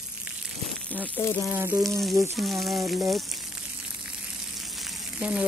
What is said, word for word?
Okay, then I'm using a leg.